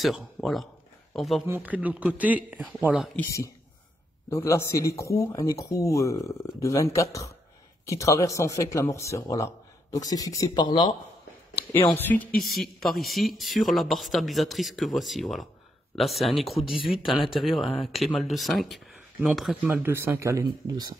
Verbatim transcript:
Voilà. On va vous montrer de l'autre côté. Voilà, ici. Donc là, c'est l'écrou, un écrou euh, de vingt-quatre qui traverse en fait l'amorceur. Voilà. Donc c'est fixé par là. Et ensuite, ici, par ici, sur la barre stabilisatrice que voici. Voilà. Là, c'est un écrou dix-huit à l'intérieur, un clé mal de cinq, une empreinte mal de cinq à l'aine de cinq.